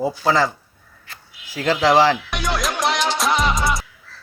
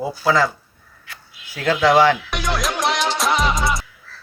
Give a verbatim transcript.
opener Shikhar Dhawan,